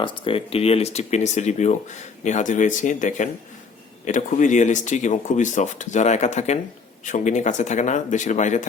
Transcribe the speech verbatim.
আজকে একটি realistic পেনিসের review নিয়ে হাজির হয়েছি। দেখেন, এটা খুবই রিয়েলিস্টিক এবং খুবই সফট। যারা একা থাকেন, সঙ্গিনী কাছে থাকে না, দেশের বাইরে